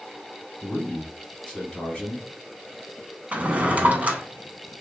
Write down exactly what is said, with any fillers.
"Read," said Tarzan.